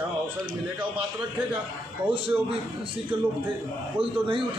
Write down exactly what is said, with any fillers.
अवसर मिलेगा वो बात रखेगा। बहुत से ओबीसी के लोग थे, कोई तो नहीं उठा